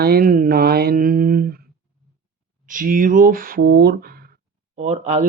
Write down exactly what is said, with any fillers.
nine nine zero four और आगे